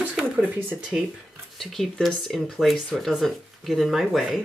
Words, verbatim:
I'm just going to put a piece of tape to keep this in place so it doesn't get in my way.